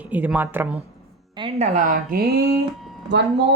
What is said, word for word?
ఇది మాత్రము. అండ్ అలాగే వన్ మోర్